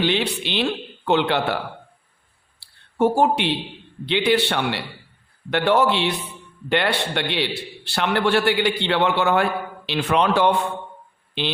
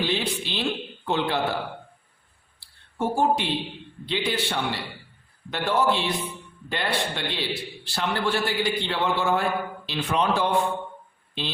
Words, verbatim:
Lives in Kolkata. কুকুরটি গেটের সামনে। The dog is dash the gate. সামনে বোঝাতে গেলে কি ব্যবহার করা হয়? In front of,